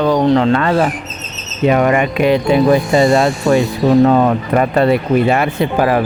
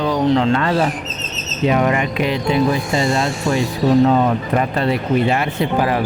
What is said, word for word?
uno nada, y ahora que tengo esta edad pues uno trata de cuidarse para